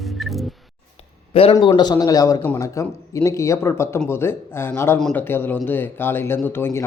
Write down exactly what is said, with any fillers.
பேரன்பு கொண்ட சொந்தங்கள் யாவருக்கும் வணக்கம். இன்றைக்கி ஏப்ரல் பத்தொம்போது நாடாளுமன்ற தேர்தல் வந்து காலையிலேருந்து துவங்கி